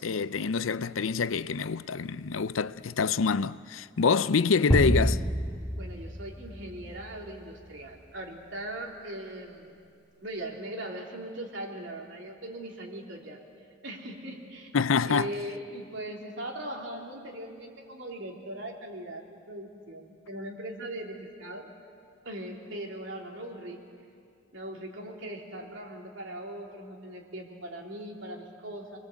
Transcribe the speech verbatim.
eh, teniendo cierta experiencia que, que me gusta, que me gusta estar sumando. ¿Vos, Vicky, a qué te dedicas? Bueno, yo soy ingeniera agroindustrial. Ahorita, eh, bueno, ya me gradué hace muchos años, la verdad, ya tengo mis añitos ya. Eh, y pues estaba trabajando anteriormente como directora de calidad y producción en una empresa de, de pescado, eh, pero la verdad me aburrí. Me aburrí como que de estar trabajando para otros, no tener tiempo para mí, para mis cosas.